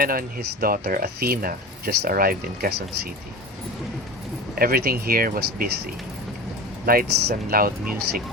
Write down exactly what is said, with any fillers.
and his daughter Athena just arrived in Quezon City. Everything here was busy. Lights and loud music